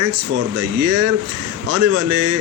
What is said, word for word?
for the year। आने वाले